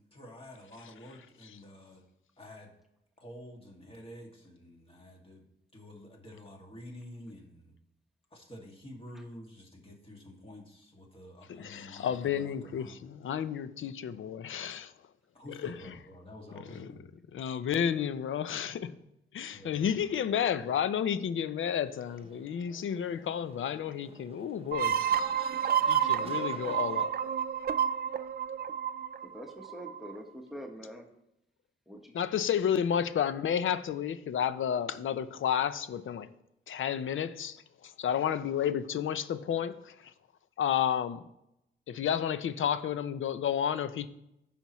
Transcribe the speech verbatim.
Bro, I had a lot of work and uh, I had colds and headaches, and I had to do. A, I did a lot of reading, and I studied Hebrew just to get through some points with a upcoming module. Albanian Christian. I'm your teacher, boy. Who said that, bro? That was Albanian. Albanian, bro. He can get mad, bro. I know he can get mad at times, but he seems very calm. But I know he can. Ooh, boy, he can really go all out. But that's what's up, though. That's what's up, man. What you... Not to say really much, but I may have to leave because I have uh, another class within like ten minutes. So I don't want to belabor too much to the point. Um, if you guys want to keep talking with him, go go on. Or if he